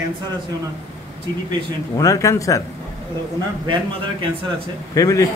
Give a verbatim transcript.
Cancer আছে ওনার, চিনি patient. ওনার cancer? ওনার grandmother cancer আছে। ফ্যামিলি